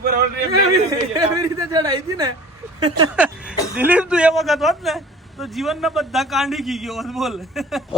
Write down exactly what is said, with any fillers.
એવી રીતે ચડાઈ હતી ને દિલીપ તું એ વખત હોત ને તો જીવનના બધા કાંડી ગઈ ગયો બોલ.